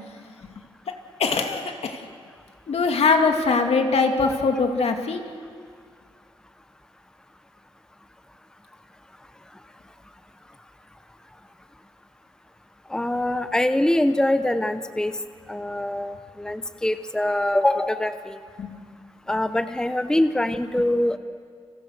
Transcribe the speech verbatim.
Do you have a favorite type of photography? Uh, I really enjoy the landscapes, uh, landscapes uh, photography, uh, but I have been trying to